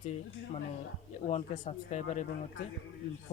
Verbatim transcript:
যে মানে one K subscriber এবং হচ্ছে